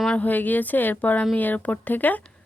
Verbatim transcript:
আমার হয়ে গিয়েছে। এরপর আমি এর উপর থেকে